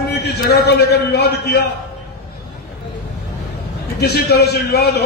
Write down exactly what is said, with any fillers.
की जगह को लेकर विवाद किया कि किसी तरह से विवाद हो